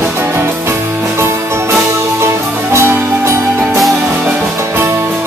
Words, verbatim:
(no speech)